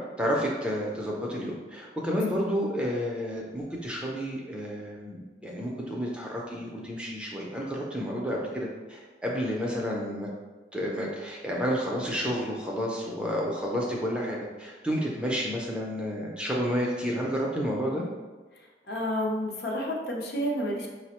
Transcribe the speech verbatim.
تعرفي ت تضبّطي اليوم. وكمان برضه آآ ممكن تشربي آمم يعني ممكن تقومي تتحرّكي وتمشي شوية. هل جرّبتِ الموضوع ده قبل كده؟ قبل مثلًا ما ت ما ت يعني بعد ما تخلّصي الشغل وخلاص و وخلّصتِ كل حاجة، تقومي تتمشّي مثلًا، تشربي مَيّة كتير، هل جرّبتِ الموضوع ده؟ آمم، بصراحة التمشية أنا ما ليش